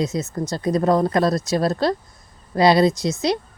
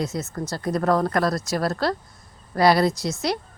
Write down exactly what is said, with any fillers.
వేసేసుకుని చక్క ఇది బ్రౌన్ కలర్ వచ్చే వరకు వేగనిచ్చేసి